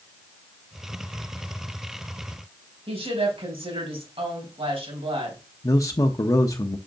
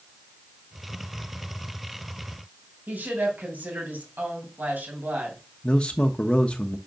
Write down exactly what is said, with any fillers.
He should have considered his own flesh and blood. No smoke arose from the